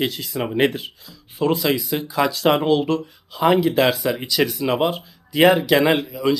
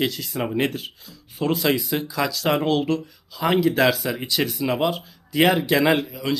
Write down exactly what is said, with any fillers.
Geçiş sınavı nedir? Soru sayısı kaç tane oldu? Hangi dersler içerisinde var? Diğer genel önce